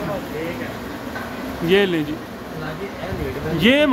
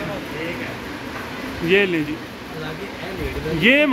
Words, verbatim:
ये ले जी, ये